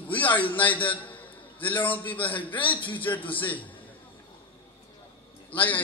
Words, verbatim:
We are united. The Lorong people have great future to see. Like I